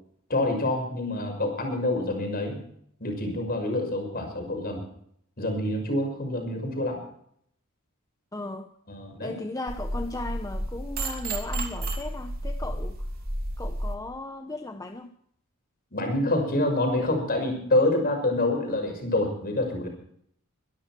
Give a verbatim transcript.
Cho thì cho, nhưng mà cậu ăn đến đâu dầm đến đấy, điều chỉnh thông qua cái lượng dầu quả dầu cậu dầm. Dầm thì nó chua, không dầm thì nó không chua lắm. Ờ. Ờ, Ê, đấy. tính ra cậu con trai mà cũng ờ, nấu ăn giỏi phết à. Thế cậu cậu có biết làm bánh không? Bánh không, chỉ là món đấy không, tại vì tớ thực ra tớ nấu để là để sinh tồn với cả chủ được.